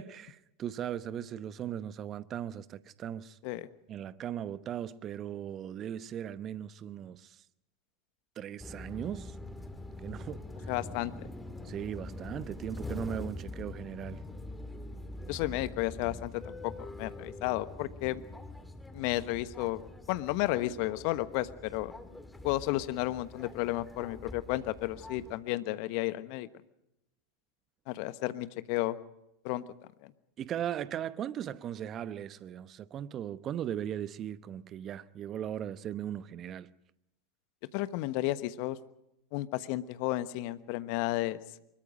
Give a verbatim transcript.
Tú sabes, a veces los hombres nos aguantamos hasta que estamos Eh, en la cama botados, pero debe ser al menos unos tres años que no. Hace bastante. Sí, bastante tiempo que no me hago un chequeo general. Yo soy médico y hace bastante tampoco me he revisado, porque me reviso, bueno, no me reviso yo solo, pues, pero puedo solucionar un montón de problemas por mi propia cuenta, pero sí, también debería ir al médico, ¿no? A re- hacer mi chequeo pronto también. ¿Y cada, cada cuánto es aconsejable eso, digamos? O sea, ¿cuánto, cuándo debería decir como que ya llegó la hora de hacerme uno general? Yo te recomendaría si sos un paciente joven sin enfermedades